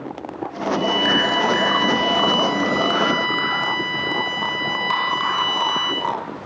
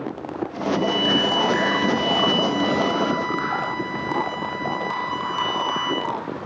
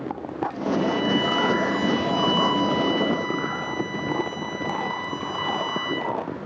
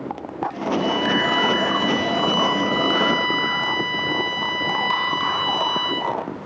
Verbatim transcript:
(no speech)